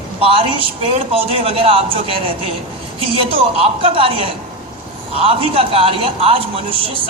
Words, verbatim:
बारिश, पेड़ पौधे वगैरह आप जो कह रहे थे कि ये तो आपका कार्य है, आप ही का कार्य आज मनुष्य